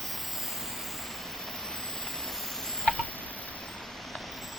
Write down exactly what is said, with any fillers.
(no speech)